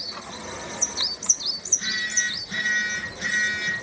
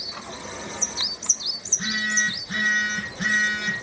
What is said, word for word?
(no speech)